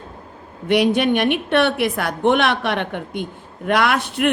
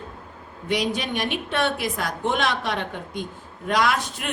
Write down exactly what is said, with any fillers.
व्यंजन यानी ट के साथ गोलाकार आकृति, राष्ट्र